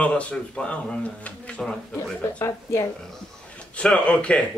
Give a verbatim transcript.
Oh, that's a... Oh, right, it's all right. Don't worry about it. Yeah. So, okay.